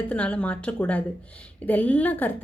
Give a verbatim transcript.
மாற்றக்கூடாது. இதெல்லாம் கர்த்தர்